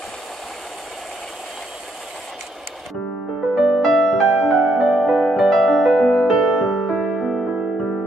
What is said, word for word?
(no speech)